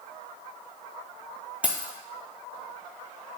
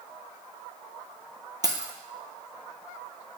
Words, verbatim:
(no speech)